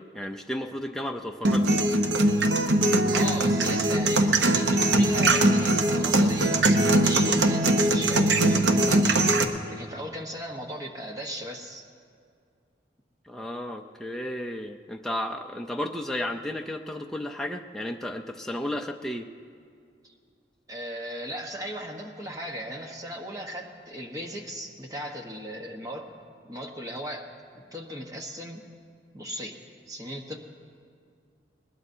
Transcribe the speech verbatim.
يعني مش دي المفروض الجامعه بتوفرها لكم؟ لكن في اول كام سنه الموضوع بيبقى دش بس. اه اوكي. انت انت برضو زي عندنا كده بتاخدوا كل حاجه؟ يعني انت انت في سنه اولى اخدت ايه؟ آه لا بس ايوه احنا بناخد كل حاجه. يعني انا في سنه اولى خدت البيزكس بتاعه المواد المواد كلها. هو الطب متقسم نصين، سنين الطب